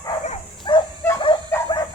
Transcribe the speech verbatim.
(no speech)